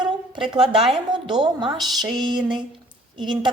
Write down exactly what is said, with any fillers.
прикладаємо до машини. І він так